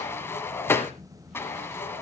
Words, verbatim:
(no speech)